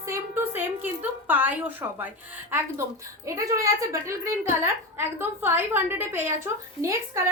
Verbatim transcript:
Same to same কিন্তু পাইও সবাই একদম। এটা চলে যাচ্ছে ব্যাটেল গ্রিন কালার, একদম ফাইভ হান্ড্রেডে পেয়ে যাচ্ছ। Next colour